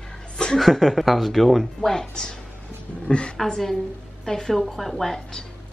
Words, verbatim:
How's it going? Wet. As in, they feel quite wet.